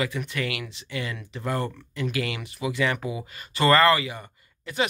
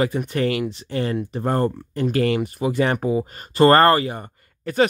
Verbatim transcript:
contains and develop in games. For example, Terraria. It's a